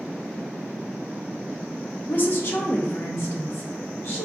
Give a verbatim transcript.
Missus Charlie, for instance.